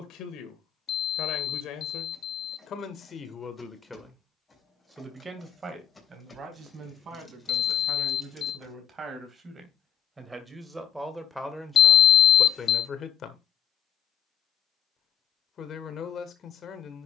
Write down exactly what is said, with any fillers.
kill you. Kara and Guja answered, come and see who will do the killing. So they began to fight, and the Raja's men fired their guns at Kara and Guja till they were tired of shooting, and had used up all their powder and shot, but they never hit them. For they were no less concerned in